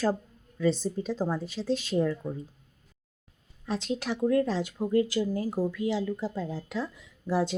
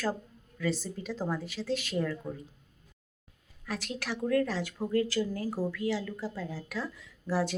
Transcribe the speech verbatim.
সব রেসিপিটা তোমাদের সাথে শেয়ার করি। আজকে ঠাকুরের রাজভোগের জন্যে গোভি আলু কা পরাঠা, গাজর